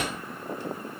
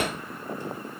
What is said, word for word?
(no speech)